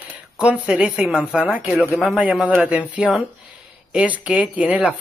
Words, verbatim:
con cereza y manzana, que lo que más me ha llamado la atención es que tiene la